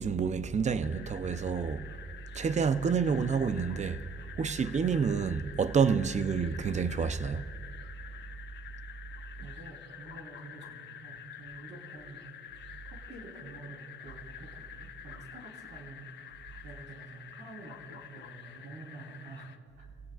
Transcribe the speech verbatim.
요즘 몸에 굉장히 안 좋다고 해서 최대한 끊으려고는 하고 있는데, 혹시 삐님은 어떤 음식을 굉장히 좋아하시나요? 그래서 건강을 되게 좋아해요. 저는 무조건 커피도 건강을 먹고 스타벅스 가면 예를 들어서 하루에 막 이렇게 먹는다.